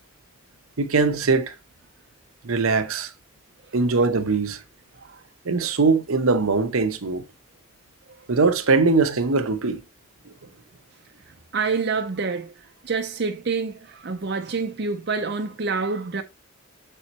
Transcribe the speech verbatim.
You can sit, relax, enjoy the breeze, and soak in the mountains mood without spending a single rupee. I love that. Just sitting, uh, watching people on cloud